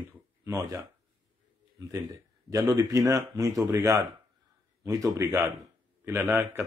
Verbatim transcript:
Não, já. Entende? Já lhe pina, muito obrigado. Muito obrigado. Pela lá,